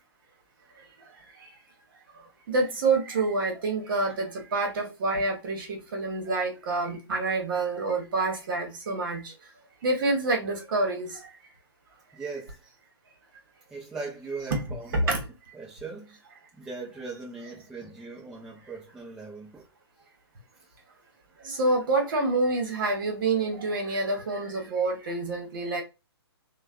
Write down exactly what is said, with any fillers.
That's so true. I think uh, that's a part of why I appreciate films like um, Arrival or Past Lives so much. They feels like discoveries. Yes, it's like you have found something special that resonates with you on a personal level. So apart from movies, have you been into any other forms of art recently? Like